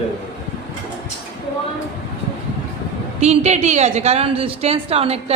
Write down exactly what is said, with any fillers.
তিনটে ঠিক আছে, কারণ ডিস্টেন্সটা অনেকটা।